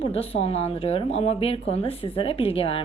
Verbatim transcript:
burada sonlandırıyorum ama bir konuda sizlere bilgi vermek